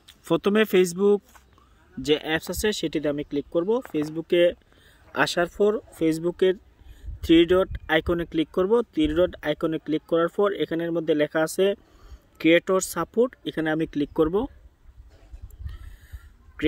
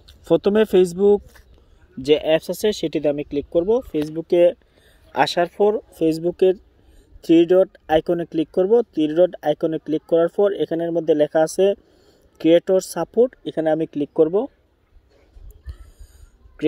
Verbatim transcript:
প্রথমে ফেসবুক যে অ্যাপস আছে সেটিতে আমি ক্লিক করব। ফেসবুকে আসার পর ফেসবুকের থ্রি ডট আইকনে ক্লিক করব। থ্রি ডট আইকনে ক্লিক করার পর এখানের মধ্যে লেখা আছে ক্রিয়েটর সাপোর্ট, এখানে আমি ক্লিক করব।